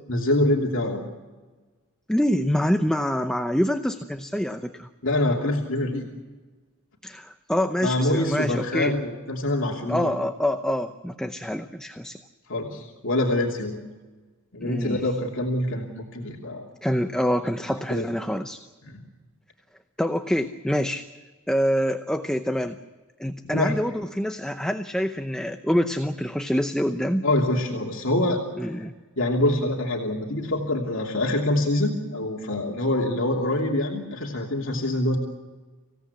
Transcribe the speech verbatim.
نزلوا الريت بتاعه. ليه مع مع مع يوفنتوس ما كانش سيء على فكره. لا انا بتكلم في البريمير ليج. اه ماشي ماشي اوكي. كام سنه مع فيلم. اه اه اه اه ما كانش حلو ما كانش حلو الصراحه خالص. ولا فالنسيا. فالنسيا ده لو كان كمل كان ممكن يبقى كان اه كان اتحط في حته ثانيه خالص. طب اوكي ماشي آه، اوكي تمام. انت انا عندي برضه في ناس، هل شايف ان روبرتسون ممكن يخش الليست دي قدام؟ اه يخش اه بس هو مم. يعني بص اقول لك على حاجه. لما تيجي تفكر في اخر كام سيزون او في اللي هو اللي هو القريب يعني اخر سنتين مثلا السيزون دوت